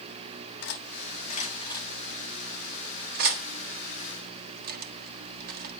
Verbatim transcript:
(no speech)